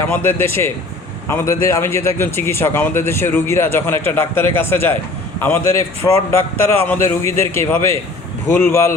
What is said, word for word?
আমাদের দেশে আমাদের আমি যেহেতু একজন চিকিৎসক, আমাদের দেশে রুগীরা যখন একটা ডাক্তারের কাছে যায়, আমাদের এই ফ্রড ডাক্তাররা আমাদের রুগীদেরকে এভাবে ভুলভাল